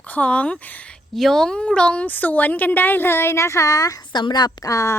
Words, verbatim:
ของยงรงสวนกันได้เลยนะคะสำหรับ